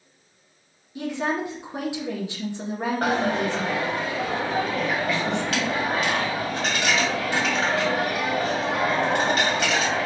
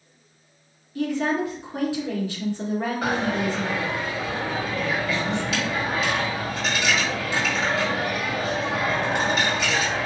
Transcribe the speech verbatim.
He examined the quaint arrangements of the rampant and blazing